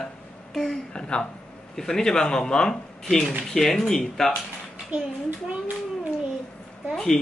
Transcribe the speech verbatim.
很好。Tiffany coba ngomong挺便宜的。挺便宜的。